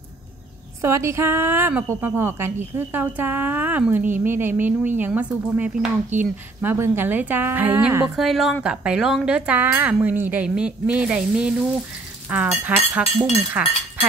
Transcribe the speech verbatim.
สวัสดีค่ะมาพบมาพอกันอีกคือเก่าจ้ามือนี้ไม่ได้เมนูอย่างมาสู่พ่อแม่พี่น้องกินมาเบิ่งกันเลยจ้าใครยังบ่เคยลองกับไปลองเด้อจ้ามือนี้ได้เมได้เมนูอ่าผัดผักบุ้งค่ะ